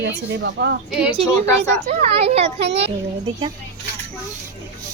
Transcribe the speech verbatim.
ঠিক আছে রে বাবা, দেখে